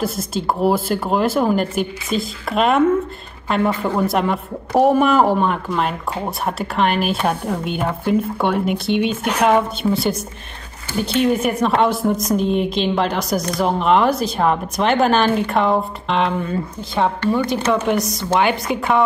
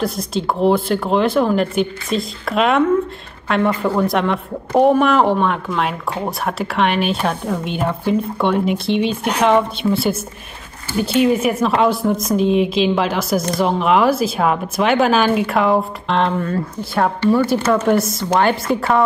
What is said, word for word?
Das ist die große Größe, hundertsiebzig Gramm. Einmal für uns, einmal für Oma. Oma hat gemeint, groß hatte keine. Ich hatte wieder fünf goldene Kiwis gekauft. Ich muss jetzt die Kiwis jetzt noch ausnutzen. Die gehen bald aus der Saison raus. Ich habe zwei Bananen gekauft. Ähm, ich habe Multipurpose Wipes gekauft.